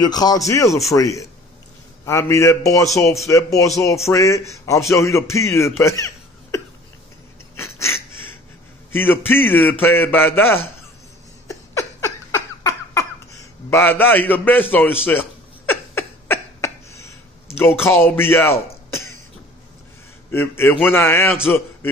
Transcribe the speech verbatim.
Your Cox is afraid. I mean, that boy so that boy so afraid. I'm sure he done peed in the pad. he done peed in the pad by now. by now, he done messed on himself. Go call me out. If, if when I answer.